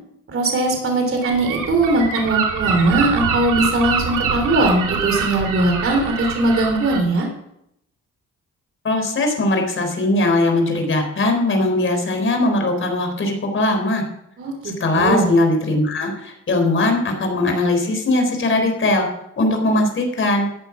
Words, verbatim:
Proses pengecekannya itu makan waktu lama atau bisa langsung ketahuan itu sinyal buatan atau cuma gangguan ya? Proses memeriksa sinyal yang mencurigakan memang biasanya memerlukan waktu cukup lama. Oh gitu. Setelah sinyal diterima, ilmuwan akan menganalisisnya secara detail untuk memastikan